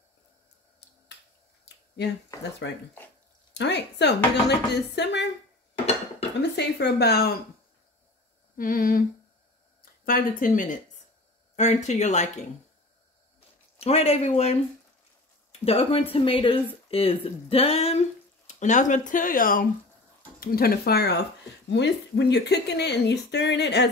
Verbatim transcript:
Yeah, that's right. All right, so we're gonna let this simmer. I'm gonna say for about mm, five to ten minutes, or until your liking. All right, everyone, the okra and tomatoes is done. And I was gonna tell y'all, I'm turning the fire off. When when you're cooking it and you're stirring it as